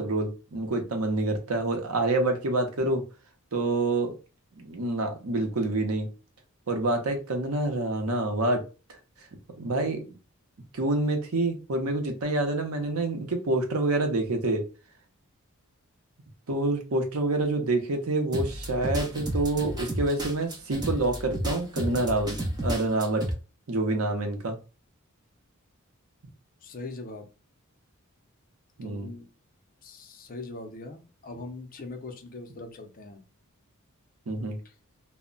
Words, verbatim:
Growth उनको इतना मन नहीं करता है। और आलिया भट्ट की बात करूँ तो ना, बिल्कुल भी नहीं। और बात है कंगना रनावत, भाई क्यून में थी। और मेरे को जितना याद है ना, मैंने ना इनके पोस्टर वगैरह देखे थे, तो पोस्टर वगैरह जो देखे थे वो शायद, तो इसकी वजह से मैं सी को लॉक करता हूँ, कंगना रावत रनावट जो भी नाम है इनका। सही जवाब। तुम हम्म, सही जवाब दिया। अब हम छठवें क्वेश्चन के उस तरफ चलते हैं। हम्म, हम्म,